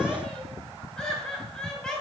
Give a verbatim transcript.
(no speech)